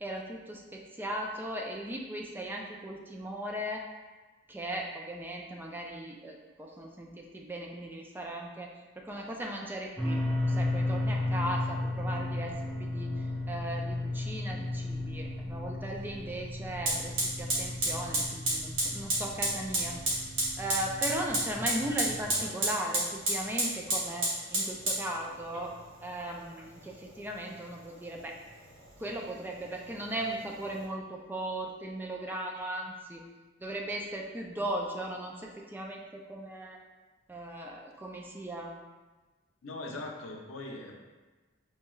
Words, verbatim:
era tutto speziato e lì poi sei anche col timore che ovviamente magari eh, possono sentirti bene, quindi devi stare anche, perché una cosa è mangiare qui, tu sai, poi torni a casa, puoi provare diversi tipi di, eh, di cucina, di cibi, e una volta lì invece presti più attenzione, quindi non, so- non sto a casa mia. Eh, però non c'è mai nulla di particolare, effettivamente, come in questo caso, ehm, che effettivamente uno può dire, beh, quello potrebbe, perché non è un sapore molto forte, il melograno, anzi, dovrebbe essere più dolce, ora non so effettivamente come, eh, come sia. No, esatto, e poi